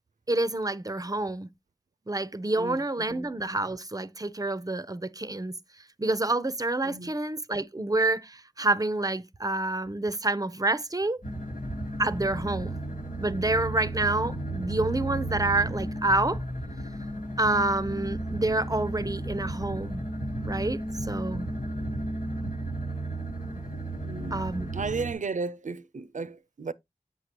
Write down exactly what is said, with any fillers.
It isn't like their home. Like, the Mm. owner lent them the house to, like, take care of the of the kittens, because all the sterilized Mhm. kittens, like, were having, like, um, this time of resting at their home. But they're right now the only ones that are, like, out, um, they're already in a home, right? So, Mm. um I didn't get it bef- like, but